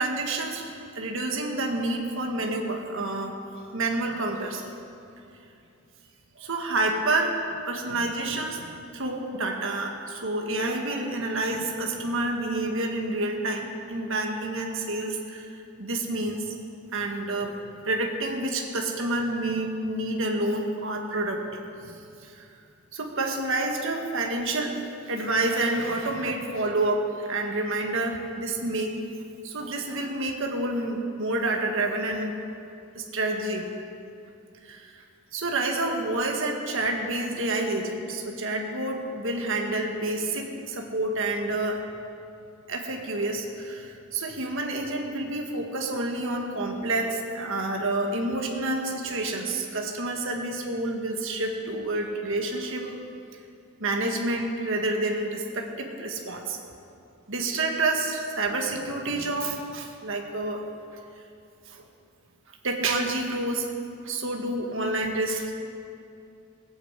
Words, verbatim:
transactions, reducing the need for menu, uh, manual counters. So hyper personalizations through data. So A I will analyze customer behavior in real time in banking and sales. This means and uh, predicting which customer may need a loan or product. So personalized financial advice and automate follow-up and reminder this make so this will make a role more data driven and strategy. So rise of voice and chat based A I agents. So chatbot will handle basic support and uh, F A Qs. So human agent will be focused only on complex or uh, emotional situations. Customer service role will shift toward relationship management rather than respective response. Digital trust, cybersecurity job like uh, technology knows, so do online risk